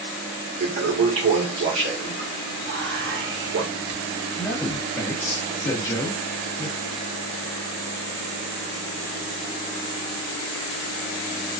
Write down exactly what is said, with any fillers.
The Gerber toy plushie. Why? What? Nothing, thanks, said Joe.